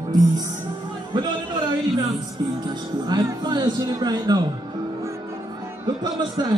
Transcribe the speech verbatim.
Peace. We don't know that really now. I'm fire chilling right now. Look at my style.